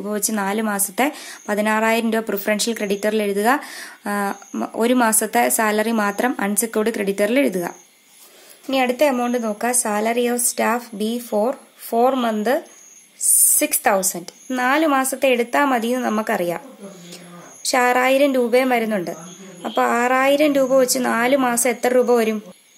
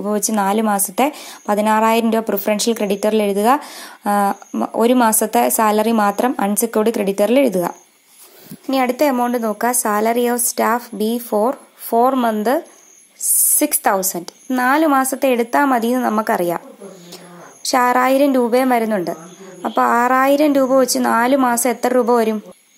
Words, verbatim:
വെച്ച് നാല് മാസത്തെ പതിനാറായിരം രൂപ പ്രിഫറൻഷ്യൽ ക്രെഡിറ്ററിൽ എഴുതുക. ഒരു മാസത്തെ സാലറി മാത്രം അൺസെക്യൂർഡ് ക്രെഡിറ്ററിൽ എഴുതുക. ഇനി അടുത്ത എമൗണ്ട് നോക്കുക. Salary of staff B four four month six thousand. നാല് മാസത്തെ എടുത്താൽ മതിയെന്ന് നമുക്കറിയാം. പക്ഷെ ആറായിരം രൂപയും വരുന്നുണ്ട്. അപ്പൊ ആറായിരം രൂപ വെച്ച് നാല് മാസം എത്ര രൂപ വരും?